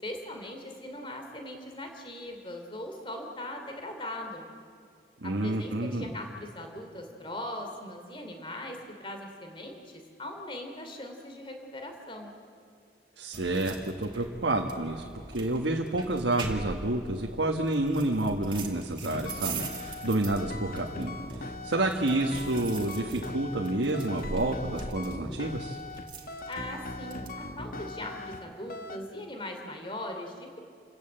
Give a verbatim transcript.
especialmente se não há sementes nativas ou o solo está degradado. A Hum, presença de uhum. árvores adultas próximas e animais que trazem sementes aumenta as chances de recuperação. Certo, eu estou preocupado com isso, porque eu vejo poucas árvores adultas e quase nenhum animal grande nessas áreas, sabe? Dominadas por capim. Será que isso dificulta mesmo a volta das plantas nativas? Assim, a falta de árvores adultas e animais maiores dificulta